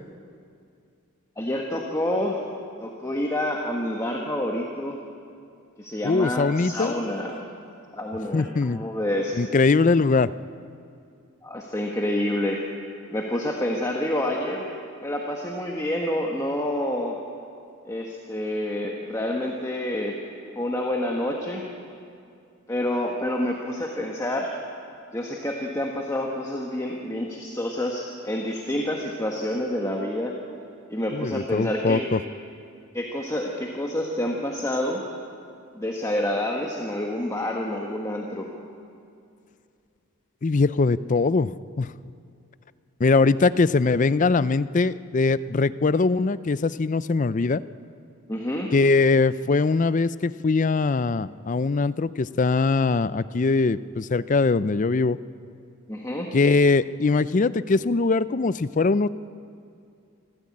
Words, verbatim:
Ayer tocó, tocó ir a, a mi bar favorito, que se llama uh, Sauna. Sauna, ¿cómo ves? Increíble lugar. Ah, está increíble. Me puse a pensar, digo, ayer me la pasé muy bien, no, no, este, realmente fue una buena noche, pero, pero me puse a pensar, yo sé que a ti te han pasado cosas bien, bien chistosas en distintas situaciones de la vida, y me puse a pensar que, qué, cosa, qué cosas te han pasado desagradables en algún bar o en algún antro. Y viejo, de todo. Mira, ahorita que se me venga a la mente, eh, recuerdo una que es así, no se me olvida, uh-huh. que fue una vez que fui a, a un antro que está aquí de, pues, cerca de donde yo vivo, uh-huh. que imagínate que es un lugar como si fuera uno